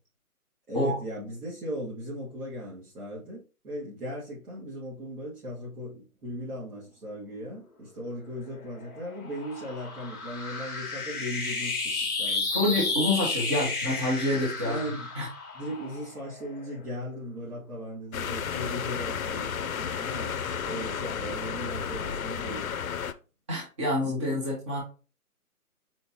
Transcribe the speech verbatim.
Evet, O yani bizde şey oldu, bizim okula gelmişlerdi ve gerçekten bizim okulun böyle tiyatro ko- kulübüyle anlaşmışlar güya. İşte oradaki oyuncuları kullanacaklar ve benim hiç alakam yok. Ben oradan geçerken beni durdurup çekmişlerdi. Sonra direkt uzun saçlı gel. Metalciye hedef gel. Yani direkt uzun saçlı olunca geldim böyle, hatta ben dedim "Tebrik ederim kardeşim." Ama öyle bir şey yapmadım. Benim arkadaşım değil. Yalnız benzetmen